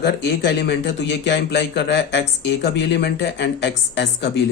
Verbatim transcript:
अगर ए का एलिमेंट है तो ये क्या इंप्लाई कर रहा है, एक्स ए का भी एलिमेंट है एंड एक्स एस का भी